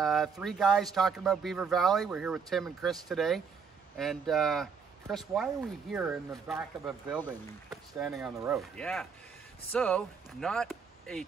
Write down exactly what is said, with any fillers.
Uh, three guys talking about Beaver Valley. We're here with Tim and Chris today. And uh, Chris, why are we here in the back of a building standing on the road? Yeah, so not a